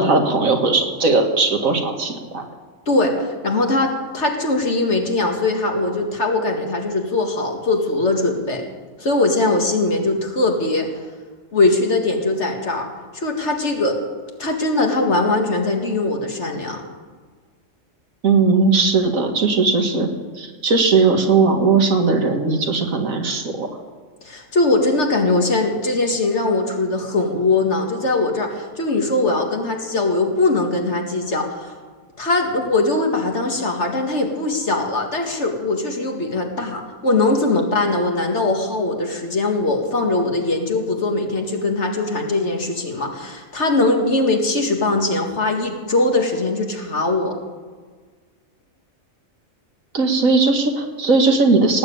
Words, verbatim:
他的朋友或者什么，这个值多少钱吧？对，然后他他就是因为这样，所以他我就他我感觉他就是做好做足了准备，所以我现在我心里面就特别委屈的点就在这儿，就是他这个他真的他完完全在利用我的善良。嗯，是的，就是就是确实有时候网络上的人你就是很难说。就我真的感觉我现在这件事情让我处理的很窝囊，就在我这儿，就你说我要跟他计较，我又不能跟他计较，他我就会把他当小孩，但他也不小了，但是我确实又比他大，我能怎么办呢？我难道我耗我的时间，我放着我的研究不做，每天去跟他纠缠这件事情吗？他能因为七十磅钱花一周的时间去查我？对，所以就是所以就是你的小